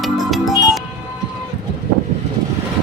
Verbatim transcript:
(no speech)